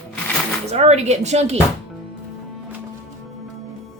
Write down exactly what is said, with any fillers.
It's already getting chunky.